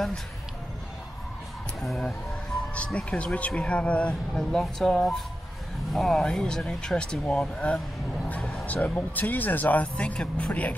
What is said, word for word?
Uh, Snickers, which we have a, a lot of. Oh, here's an interesting one. Um, so Maltesers, I think, are pretty